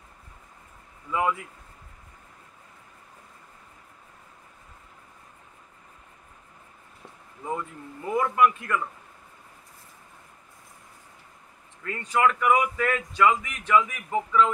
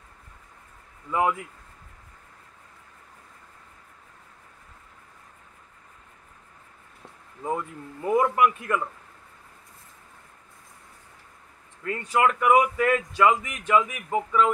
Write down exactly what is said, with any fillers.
ਲਓ ਜੀ ਲਓ ਜੀ ਮੋਰ ਪੰਖੀ ਕਲਰ ਸਕਰੀਨਸ਼ਾਟ ਕਰੋ ਤੇ ਜਲਦੀ ਜਲਦੀ ਬੁੱਕ ਕਰਾਓ।